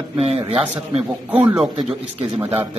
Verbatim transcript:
में रियासत में वो कौन लोग थे जो इसके जिम्मेदार थे।